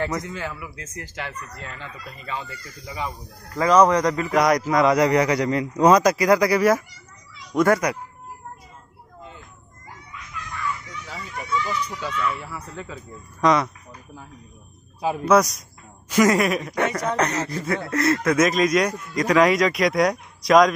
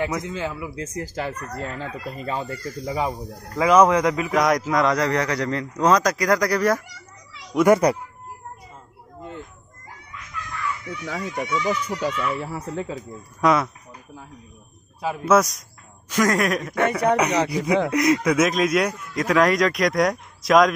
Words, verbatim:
Actually में हम लोग देसी स्टाइल से जिए हैं ना, तो कहीं गांव देखते तो लगाव हो जाता है लगाव हो जाता है बिल्कुल। हाँ, इतना राजा भैया का जमीन वहाँ तक, किधर तक है भैया? उधर तक, ये इतना ही तक है, बस छोटा सा है यहाँ से लेकर के। हाँ, और इतना ही चार बस तो देख लीजिए इतना ही जो खेत है, चार